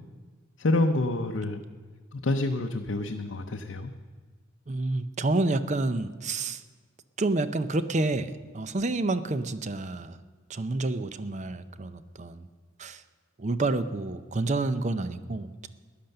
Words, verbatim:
새로운 거를 어떤 식으로 좀 배우시는 것 같으세요? 음 저는 약간 좀 약간 그렇게 어 선생님만큼 진짜 전문적이고 정말 그런 어떤 올바르고 건전한 건 아니고